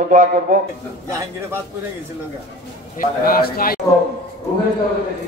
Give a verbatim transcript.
দোয়া করব জাহাঙ্গীরে বাদ পড়ে গেছিল গা।